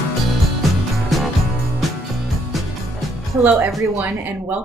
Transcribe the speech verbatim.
Hello everyone and welcome